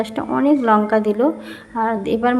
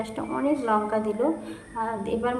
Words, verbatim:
একটা অনেক লঙ্কা দিল। আর এবার